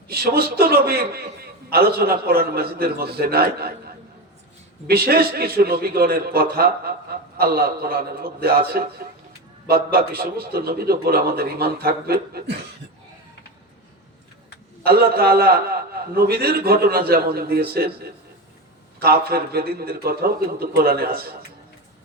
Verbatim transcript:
সমস্ত নবীর আলোচনা কোরআন মাজিদের মধ্যে নাই, বিশেষ কিছু নবীগণের কথা আল্লাহ কোরআনের মধ্যে আছে। বাদ বাকি সমস্ত নবীর উপর আমাদের ঈমান থাকবে। আল্লাহ তাআলা নবীদের ঘটনা যেমন দিয়েছেন, কাফের বেদিনদের কথাও কিন্তু কোরআনে আছে।